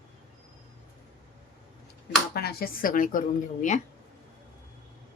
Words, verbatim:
आपण असेच सगळे करून घेऊया.